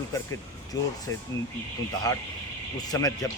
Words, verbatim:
करके जोर से धुंधाड़। उस समय जब